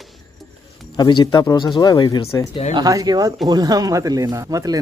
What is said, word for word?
अभी जितना प्रोसेस हुआ है वही फिर से। आज के बाद ओला मत लेना मत लेना।